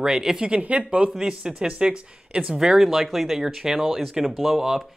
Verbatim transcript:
rate. If you can hit both of these statistics, it's very likely that your channel is going to blow up